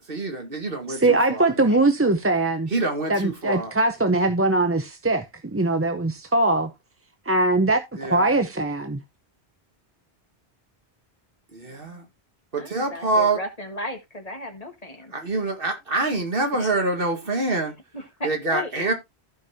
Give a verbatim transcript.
See, you don't, you don't went See, too I far. put the Wuzu fan he don't went at, too far. at Costco, and they had one on a stick, you know, that was tall. And that yeah. quiet fan. Yeah. But tell Paul. Rough in life, because I have no fan. I, you know, I, I ain't never heard of no fan that got amp.